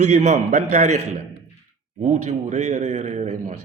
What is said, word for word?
gi moom ban taarix la wuute wu rëy rëy rëy moo